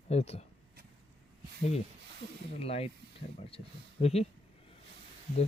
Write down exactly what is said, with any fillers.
এই তো দেখি লাইট বাড়ছে দেখি